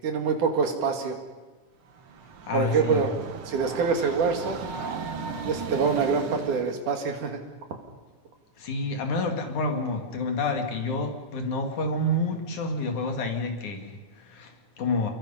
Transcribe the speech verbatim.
tiene muy poco espacio. Por ah, ejemplo, sí. si descargas el Warzone, ya se te va una gran parte del espacio. Sí, a menos ahorita, bueno, como te comentaba, de que yo pues no juego muchos videojuegos ahí, de que como